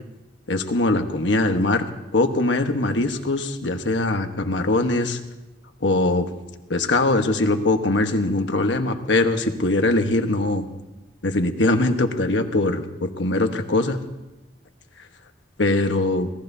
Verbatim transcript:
Es como la comida del mar. Puedo comer mariscos, ya sea camarones o pescado, eso sí lo puedo comer sin ningún problema, pero si pudiera elegir, no, definitivamente optaría por, por comer otra cosa. Pero